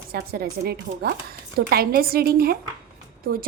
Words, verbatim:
से आपसे रेजोनेट होगा। तो टाइमलेस रीडिंग है, तो